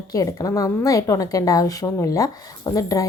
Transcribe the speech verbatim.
ഉണക്കിയെടുക്കണം. നന്നായിട്ട് ഉണക്കേണ്ട ആവശ്യമൊന്നുമില്ല, ഒന്ന് ഡ്രൈ